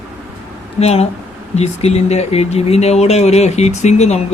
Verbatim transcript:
ഇതാണ് ഈ സ്കില്ലിൻ്റെ eight G ബിൻ്റെ കൂടെ ഒരു ഹീറ്റ് സിങ്ക് നമുക്ക്